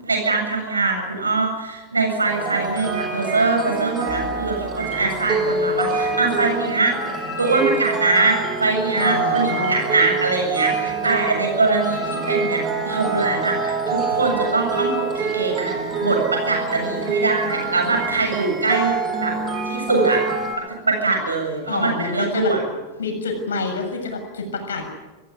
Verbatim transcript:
ในการทำงานคุณอ้อในไฟล์ไฟล์หนึ่งอะเพอร์เซอร์เพอร์เซอร์ของเราคือเราจะแอดไฟล์ของเราว่าไฟล์นี้ตัวอ้อประกาศนะไฟล์นี้ตัวประกาศนะอะไรเงี้ยแต่ในกรณีที่เป็นเนี่ยเอออะไรนะทุกคนจะต้องต้องเองบทประกาศอะไรเรื่องแล้วว่าใครอยู่ใกล้แบบที่สุดอะประกาศเลยเพราะมันเป็นเรื่องมีจุดใหม่ก็คือจะจุดประกาศ